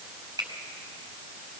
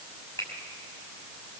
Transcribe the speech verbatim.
(no speech)